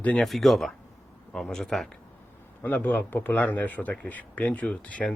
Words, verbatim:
Dynia figowa. O, może tak. Ona była popularna już od jakichś pięciu tysięcy